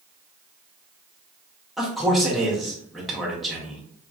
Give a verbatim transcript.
"Of course it is," retorted Jenny.